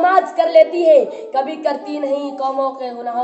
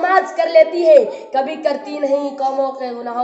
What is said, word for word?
नमाज कर लेती है, कभी करती नहीं कौमों के गुनाहों